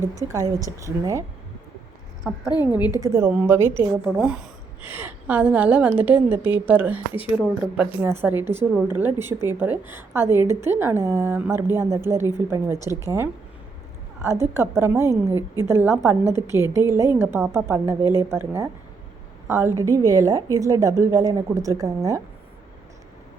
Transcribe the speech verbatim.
எடுத்து காய வச்சிட்ருந்தேன். அப்புறம் எங்கள் வீட்டுக்கு இது ரொம்பவே தேவைப்படும். அதனால் வந்துட்டு இந்த பேப்பர் டிஷ்யூ ரோல் இருக்குது பார்த்திங்களா, சாரி டிஷ்யூ ரோல் இல்லை டிஷ்யூ பேப்பரு, அதை எடுத்து நான் மறுபடியும் அந்த இடத்துல ரீஃபில் பண்ணி வச்சுருக்கேன். அதுக்கப்புறமா எங்கள் இதெல்லாம் பண்ணதுக்கு இடையில் எங்கள் பாப்பா பண்ண வேலையை பாருங்கள். ஆல்ரெடி வேலை, இதில் டபுள் வேலை எனக்கு கொடுத்துருக்காங்க.